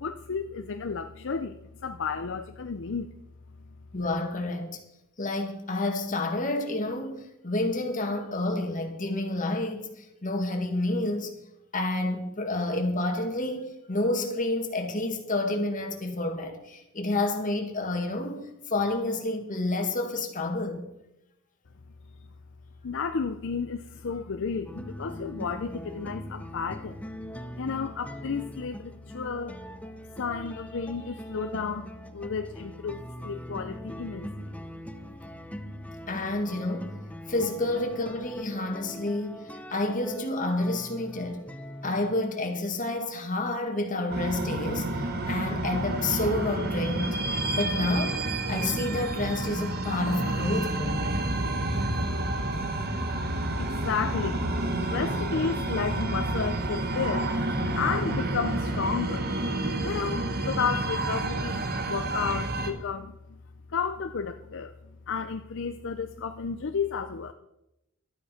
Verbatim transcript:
Good sleep isn't a luxury, it's a biological need. You are correct. Like I have started, you know, winding down early, like dimming lights, no heavy meals, and uh, importantly, no screens at least thirty minutes before bed. It has made, uh, you know, falling asleep less of a struggle. That routine is so great because your body recognizes a pattern. You know, a pre-sleep ritual sign the brain to slow down, which improves sleep quality immensely. And you know, physical recovery, honestly, I used to underestimate it. I would exercise hard without rest days and end up so drained. But now I see that rest is a part of growth. Exactly. Rest feels like muscle repair and becomes stronger. You know, without recovery, workouts become counterproductive and increase the risk of injuries as well.